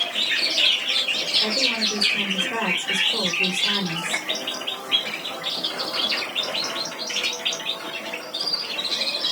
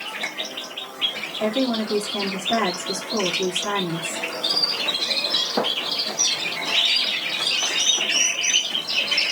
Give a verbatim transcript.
Every one of these strange bags is full of these diamonds.